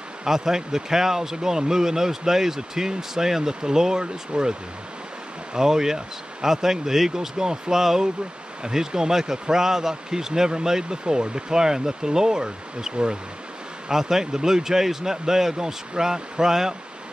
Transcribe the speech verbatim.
I think the cows are going to moo in those days, a tune saying that the Lord is worthy. Oh, yes. I think the eagle's going to fly over, and he's going to make a cry like he's never made before, declaring that the Lord is worthy. I think the blue jays in that day are going to cry, cry out,